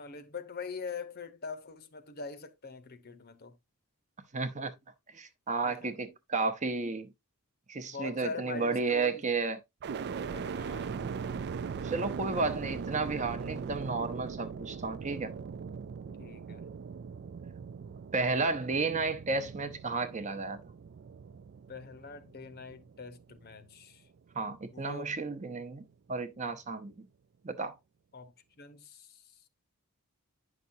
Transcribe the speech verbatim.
Knowledge, but वही है फिर टफ, उसमें तो जा ही सकते हैं क्रिकेट में तो। हाँ, क्योंकि काफी हिस्ट्री बहुत तो सारे इतनी बड़ी है माइलस्टोन। कि चलो कोई बात नहीं, इतना भी हार्ड नहीं, एकदम नॉर्मल सब पूछता हूँ, ठीक है। ठीक है। पहला डे नाइट टेस्ट मैच कहाँ खेला गया था? पहला डे नाइट टेस्ट मैच। हाँ, इतना वो मुश्किल भी नहीं है और इतना आसान भी नहीं। बताओ। ऑप्शंस।